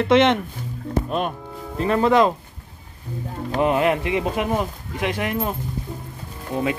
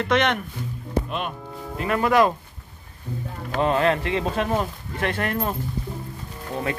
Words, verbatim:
Ito yan. Oh, tingnan mo daw. Oh, ayan. Sige, buksan mo. Isa-isahin mo. Oh, may